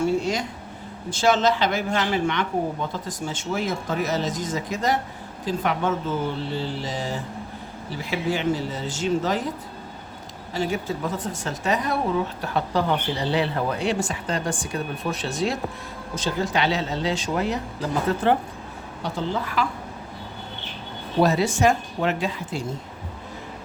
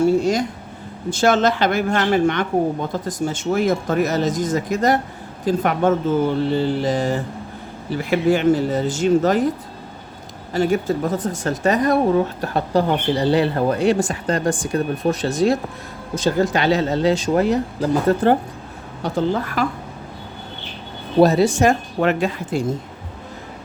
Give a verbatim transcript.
من ايه ان شاء الله يا حبايبي هعمل معاكم بطاطس مشويه بطريقه لذيذه كده، تنفع برضو اللي بيحب يعمل رجيم دايت. انا جبت البطاطس غسلتها ورحت حطها في القلايه الهوائيه، مسحتها بس كده بالفرشه زيت وشغلت عليها القلايه شويه. لما تطرى هطلعها وهرسها وارجعها تاني.